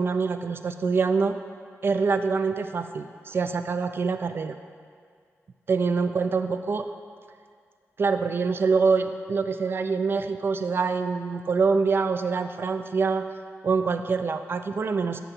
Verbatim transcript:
una amiga que lo está estudiando, es relativamente fácil, se ha sacado aquí la carrera, teniendo en cuenta un poco, claro, porque yo no sé luego lo que se da ahí en México, se da en Colombia o se da en Francia o en cualquier lado. Aquí por lo menos